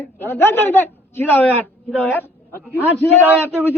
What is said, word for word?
ছিড়া হয়ে হাট ছিড়া হয়ে হাট ছিড়া হয়ে হাট